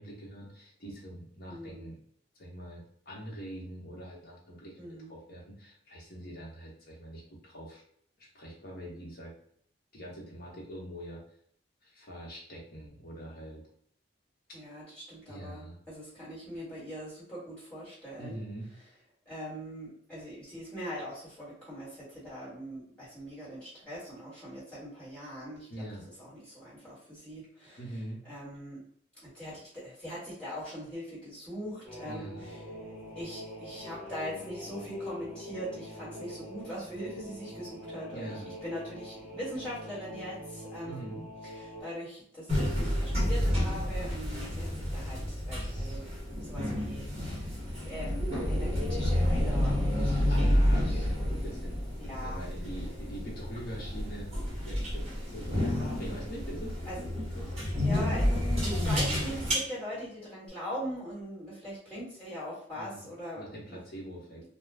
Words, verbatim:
gehört, die zum Mhm. Nachdenken, sage ich mal, anregen oder halt 'n anderen Blick mit Mhm. drauf werfen. Vielleicht sind sie dann halt, sage ich mal, nicht gut drauf sprechbar, weil, wie gesagt, die ganze Thematik irgendwo ja verstecken oder halt Ja, das stimmt aber. Ja. Also, das kann ich mir bei ihr super gut vorstellen. Mhm. Ähm, also, sie ist mir halt auch so vorgekommen, als hätte sie da, hm, also, mega den Stress und auch schon jetzt seit 'n paar Jahren. Ich glaube, das Ja. ist auch nicht so einfach für sie. Mhm. Ähm, sie hat dich d sie hat sich da auch schon Hilfe gesucht. Ähm, Ja. ich ich habe da jetzt nicht so viel kommentiert. Ich fand's nicht so gut, was für Hilfe sie sich gesucht hat. Und ich Ja. ich bin natürlich Wissenschaftlerin jetzt, ähm, Mhm. dadurch, dass ich studiert habe und sie hat sich da halt, äh, also, so was wie, ähm, energetische Heiler und Ah, okay, also so 'n bisschen, sage ich ja. mal, in die in die Betrügerschiene Ja. Ich weiß nicht, ist es? Also, ja, ich weiß nicht, es gibt ja Leute, die dran glauben und vielleicht bringt's ihr ja auch was Mhm. oder Nach dem Placeboeffekt.